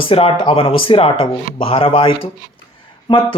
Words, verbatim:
ಉಸಿರಾಟ ಅವನ ಉಸಿರಾಟವು ಭಾರವಾಯಿತು ಮತ್ತು